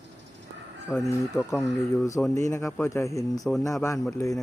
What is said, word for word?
วันนี้ตัวกล้องจะอยู่โซนนี้นะครับก็จะเห็นโซนหน้าบ้านหมดเลยนะ